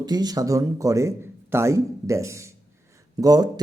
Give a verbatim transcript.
সাধন করে তাই ড্যাশ। গ